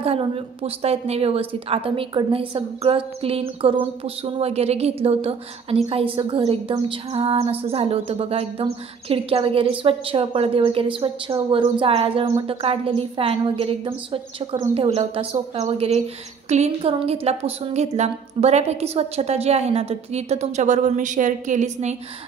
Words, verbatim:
घालून पुसता येत नाही व्यवस्थित. आता मी इकडनं हे सगळं क्लीन करून पुसून वगैरे घेतलं होतं आणि काहीसं घर एकदम छान असं झालं होतं बघा. एकदम खिडक्या वगैरे स्वच्छ, पडदे वगैरे स्वच्छ, वरून जाळ्या जळमटं काढलेली, फॅन वगैरे एकदम स्वच्छ करून ठेवला होता. सोफा वगैरे क्लीन करून घेतला, पुसून घेतला. बऱ्यापैकी स्वच्छता जी आहे ना तर ती तर तुमच्याबरोबर मी शेअर केलीच नाही.